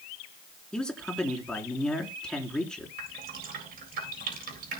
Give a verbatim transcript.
He was accompanied by Mynheer ten Breeche.